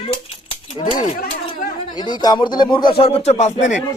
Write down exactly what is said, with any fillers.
এডি এডি কামড় দিলে মুরগা সর্বোচ্চ পাঁচ মিনিট।